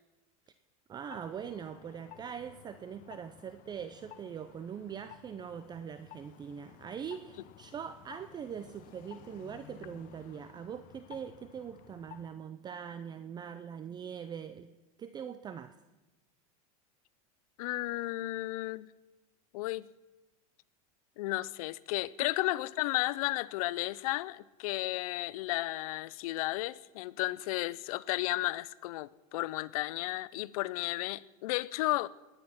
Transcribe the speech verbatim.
Ah, bueno, por acá, Elsa, tenés para hacerte, yo te digo, con un viaje no agotás la Argentina. Ahí yo, antes de sugerirte un lugar, te preguntaría, ¿a vos qué te, qué te gusta más? ¿La montaña, el mar, la nieve? ¿Qué te gusta más? Mm, uy, no sé, es que creo que me gusta más la naturaleza que las ciudades, entonces optaría más como por montaña y por nieve. De hecho,